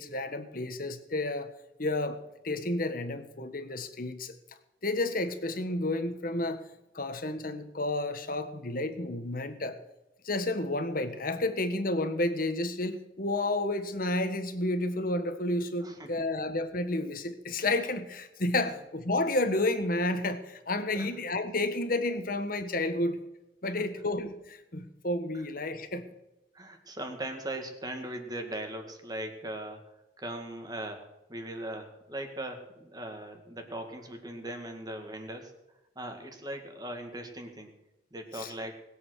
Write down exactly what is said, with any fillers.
random places. They are you're tasting the random food in the streets. They're just expressing going from a cautions and ca- shock delight movement. Just in one bite. After taking the one bite, they just feel, wow, it's nice, it's beautiful, wonderful. You should uh, definitely visit. It's like, an, yeah, what you're doing, man. I'm eating, I'm taking that in from my childhood, but it won't for me. Like, Sometimes I stand with their dialogues like, uh, "Come, uh, we will," uh, like uh, uh, the talkings between them and the vendors. Uh, it's like an interesting thing. They talk like